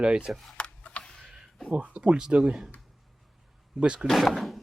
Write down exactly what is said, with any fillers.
О, пульт здали. Без ключа.